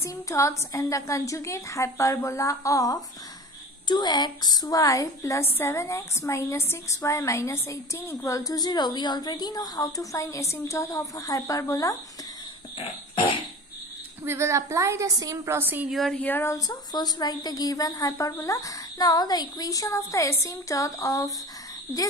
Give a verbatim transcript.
asymptotes and the conjugate hyperbola of two x y plus seven x minus six y minus eighteen equal to zero. We already know how to find asymptote of a hyperbola. We will apply the same procedure here also. First write the given hyperbola. Now the equation of the asymptote of this